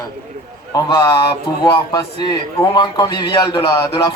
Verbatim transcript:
On va pouvoir passer au moment convivial de la, de la